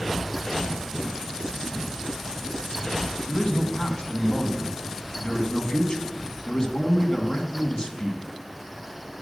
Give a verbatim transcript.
There is no past any longer. There is no future. There is only the reckoning dispute.